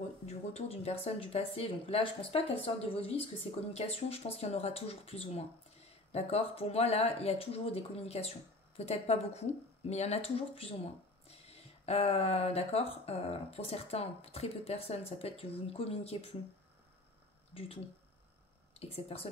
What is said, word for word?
du retour d'une personne du passé. Donc là, je pense pas qu'elle sorte de votre vie, parce que ces communications, je pense qu'il y en aura toujours plus ou moins. D'accord? Pour moi, là, il y a toujours des communications. Peut-être pas beaucoup, mais il y en a toujours plus ou moins. Euh, D'accord? euh, Pour certains, pour très peu de personnes, ça peut être que vous ne communiquez plus du tout. Et que cette personne